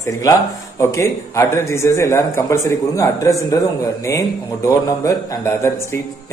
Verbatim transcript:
சரிங்களா? Okay, address details எல்லாரும் compulsory கொடுங்க. அட்ரஸ்ன்றது உங்க நேம், உங்க door number and other street